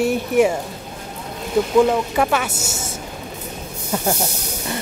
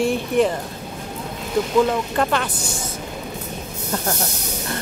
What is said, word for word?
Here to Pulau Kapas.